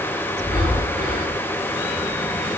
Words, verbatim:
(no speech)